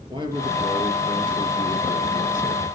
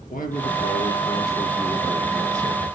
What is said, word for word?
Why would the Florida transfer be without an exit?